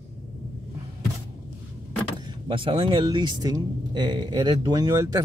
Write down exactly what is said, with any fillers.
Basado en el listing, eh, eres dueño del terreno.